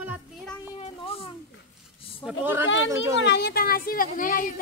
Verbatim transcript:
La tiran y se enojan.